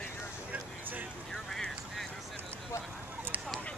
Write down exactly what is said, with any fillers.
You're over here.